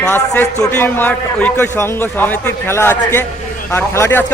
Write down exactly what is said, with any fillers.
versus চটির মাঠ ঐক্য সংঘ সমিতির খেলা আজকে, আর খেলাটি আজকে